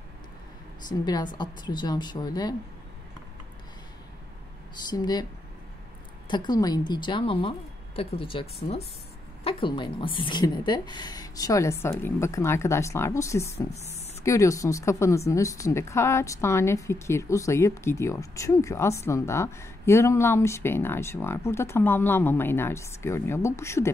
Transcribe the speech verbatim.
Şimdi biraz attıracağım şöyle. Şimdi takılmayın diyeceğim ama takılacaksınız. Takılmayın ama siz gene de. Şöyle söyleyeyim. Bakın arkadaşlar, bu sizsiniz. Görüyorsunuz kafanızın üstünde kaç tane fikir uzayıp gidiyor. Çünkü aslında yarımlanmış bir enerji var. Burada tamamlanmama enerjisi görünüyor. Bu, bu şu demek.